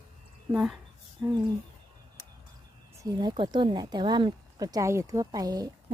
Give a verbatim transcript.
นะอืมสี่ร้อยกว่าต้นแหละแต่ว่ามันกระจายอยู่ทั่วไป